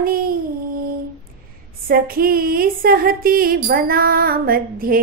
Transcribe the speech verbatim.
सखी सहती वना मध्ये